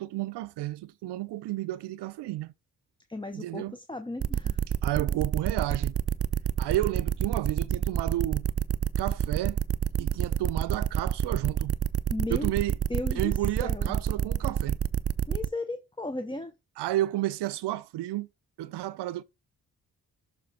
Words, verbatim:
tô tomando café, só tô tomando um comprimido aqui de cafeína. É, mas entendeu? O corpo sabe, né? Aí o corpo reage. Aí eu lembro que uma vez eu tinha tomado café e tinha tomado a cápsula junto. Meu eu tomei, Deus eu engoli a cápsula com o café. Misericórdia. Aí eu comecei a suar frio. Eu tava parado.